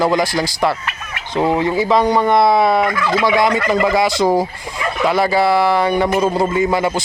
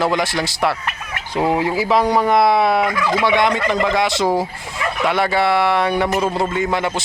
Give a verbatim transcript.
na wala silang stock. So yung ibang mga gumagamit ng bagaso, talagang namurong problema na po